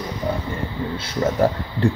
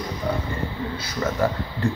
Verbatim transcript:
les shuhada de